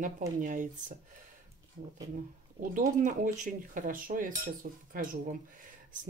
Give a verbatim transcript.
наполняется. Вот оно. Удобно, очень хорошо. Я сейчас вот покажу вам.